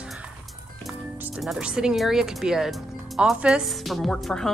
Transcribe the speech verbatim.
Just another sitting area, could be an office from work for home.